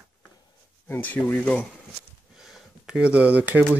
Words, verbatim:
And here we go. Okay, the, the cable